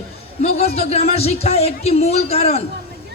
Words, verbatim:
মুখস্থ গ্রামার শিক্ষা একটি মূল কারণ।